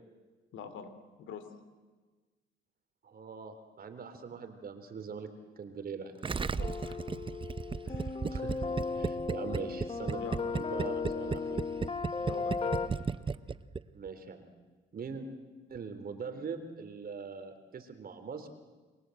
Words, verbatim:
لا غلط، جروس. اه، مع ان احسن واحد مسك الزمالك كان فيريرا يعني. يا عم ماشي، استنى يلا. بقى سؤال أخير. ماشي يا عم. مين المدرب اللي كسب مع مصر